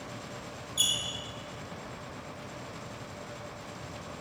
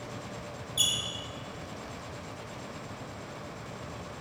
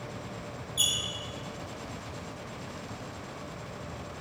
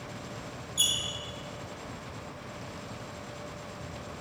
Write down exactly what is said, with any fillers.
(no speech)